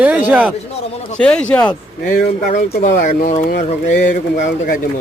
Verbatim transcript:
সেই স্বাদ সেই স্বাদ এইরকম কাঁঠাল তো ভালো লাগে, নরম এরকম কাঁঠাল তো খাইতে